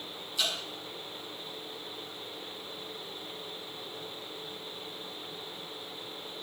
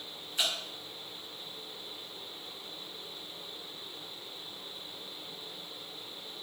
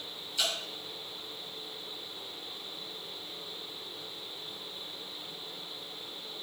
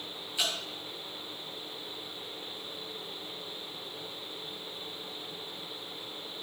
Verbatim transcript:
(no speech)